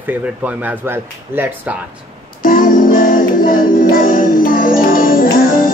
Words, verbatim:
favorite poem as well. Let's start.